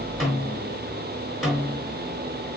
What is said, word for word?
(no speech)